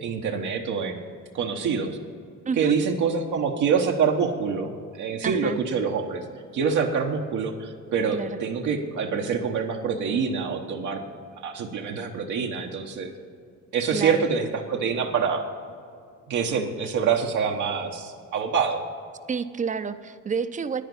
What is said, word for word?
en internet o en conocidos, que Ujú. dicen cosas como: "Quiero sacar músculo", eh, sí lo Ajá. escucho de los hombres, "quiero sacar músculo, pero Claro. tengo que, al parecer, comer más proteína o tomar, ah, suplementos de proteína". Entonces, ¿eso es cierto Claro. que necesitas proteína para que ese ese brazo se haga más abombado? Sí, claro. De hecho, igual